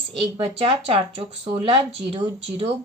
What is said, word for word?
एक बचा चार चौक सोलह, जीरो जीरो